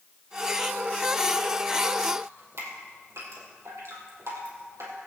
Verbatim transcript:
(no speech)